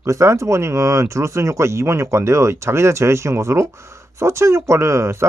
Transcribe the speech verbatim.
그 사이언스 버닝은 주로 쓰는 효과 이 번 효과인데요. 자기장 제외시킨 것으로 서치한 효과를